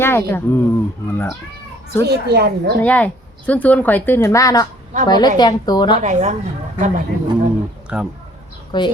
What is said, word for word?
ยายจ้ะอืมนั่นล่ะศูนย์เตียนเนาะยายศูนย์ศูนย์ข่อยตื่นขึ้นมาเนาะข่อยเลยแต่งตัวเนาะได้ว่าก็บัดนี้ครับ